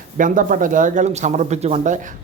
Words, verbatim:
ബന്ധപ്പെട്ട രേഖകളും സമർപ്പിച്ചുകൊണ്ട്